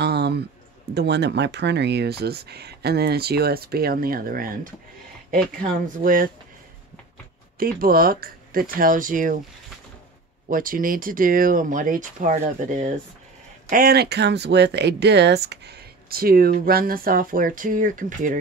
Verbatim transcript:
um, the one that my printer uses, and then it's U S B on the other end. It comes with the book that tells you what you need to do and what each part of it is. And it comes with a disc to run the software to your computer.